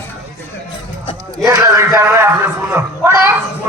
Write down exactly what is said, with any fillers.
एकला विचारलंय आपलं पूर्ण